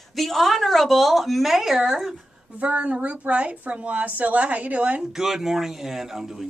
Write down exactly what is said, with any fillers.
The Honorable Mayor Vern Ruprecht from Wasilla. How you doing? Good morning, and I'm doing